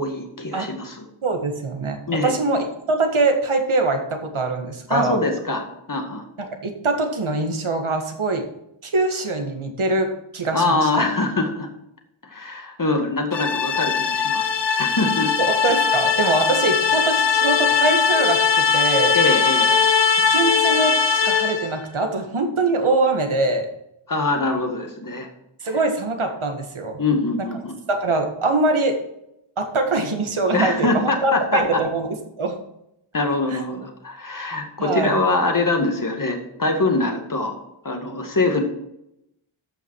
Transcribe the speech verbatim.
多い気がします。そうですよね。え私も一度だけ台北は行ったことあるんですあ、そうが、ですか。あなんか行った時の印象がすごい九州に似てる気がしました。あ、あーうん、なんとなくわかる気がし本当ですか？でも私行った時ちょうど台風が来てます。ええ、て、ええ。いちにちめしか晴れてなくて、あと本当に大雨で、ああ、なるほどですね。すごい寒かったんですよ。うんうんうんなんか、うん。だからあんまりあったかい印象がないというか、本当はあったかいんだと思うんですけど。なるほど、なるほど。こちらはい。はあれなんですよね。台風になると、あの、政府